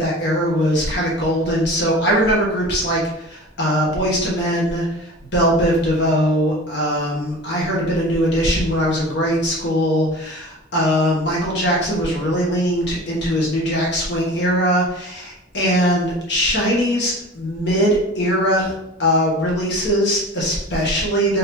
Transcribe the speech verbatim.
That era was kind of golden. So I remember groups like uh, Boyz two Men, Belle Biv DeVoe. Um, I heard a bit of New Edition when I was in grade school. Uh, Michael Jackson was really leaning to, into his New Jack Swing era. And SHINee's mid-era uh, releases, especially,